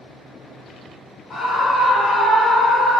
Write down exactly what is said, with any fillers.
(no speech)